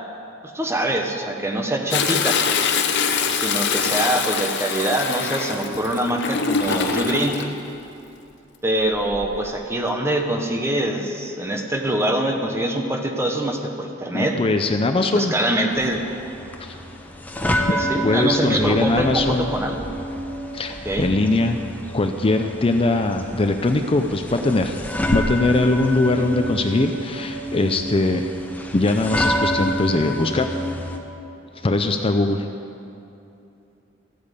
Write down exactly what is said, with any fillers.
pues tú sabes, o sea, que no sea chafita, sino que sea pues de calidad, no sé, se me ocurre una marca como Blue Green, pero pues aquí donde consigues, en este lugar donde consigues un cuartito de esos más que por internet, Pues en Amazon, pues claramente, pues sí, ah, no puedes sé ni por conseguir en dónde Amazon confundo con algo, en ok, línea, cualquier tienda de electrónico, pues va a tener, va a tener algún lugar donde conseguir. Este, ya nada más es cuestión pues de buscar. Para eso está Google.